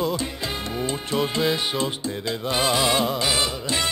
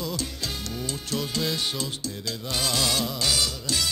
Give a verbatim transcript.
muchos besos te he de dar.